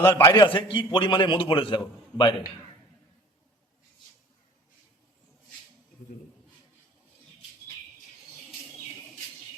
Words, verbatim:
তার বাইরে আছে কি পরিমাণে মধু পড়েছে দেখো বাইরে।